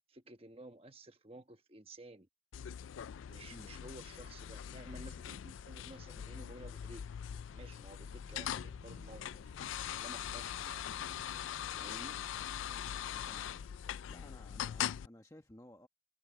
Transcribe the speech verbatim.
فكره ان هو مؤثر في موقف انساني، مش هو الشخص ده. لما الناس بتيجي مثلا هنا هو بتريد ماشي، ما هو بيديك كلام بيختار الموقف ده ما اختارش. لا انا انا انا شايف ان هو